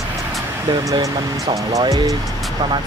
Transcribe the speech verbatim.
เดิมเลยมันสองร้อยประมาณ